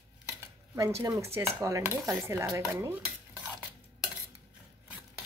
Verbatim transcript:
మంచిగా మిక్స్ చేసుకోవాలండి కలిసేలాగా ఇవన్నీ.